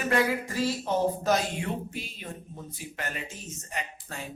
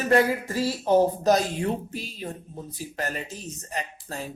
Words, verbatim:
bracket three of the U P Municipalities Act nineteen